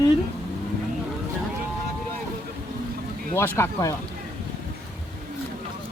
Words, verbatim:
বয়স কাক কয়